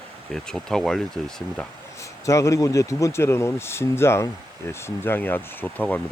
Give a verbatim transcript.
예, 좋다고 알려져 있습니다. 자, 그리고 이제 두 번째로는 신장, 예, 신장이 아주 좋다고 합니다.